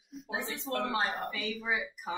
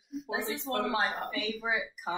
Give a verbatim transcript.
This is one of my favorite kinds.